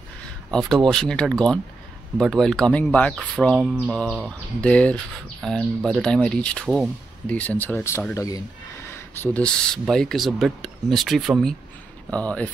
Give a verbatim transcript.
After washing it had gone, but while coming back from uh, there, and by the time I reached home, the sensor had started again. So this bike is a bit mystery from me. Uh, if